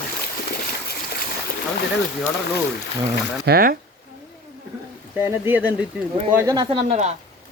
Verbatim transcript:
আমি যেটা কইছি অর্ডার লই হ্যাঁ এনে দিয়ে দেন দুই তিন কয়জন আছেন আপনারা